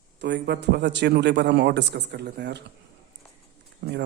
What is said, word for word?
तो एक बार थोड़ा सा चेन रूल एक बार हम और डिस्कस कर लेते हैं यार। मेरा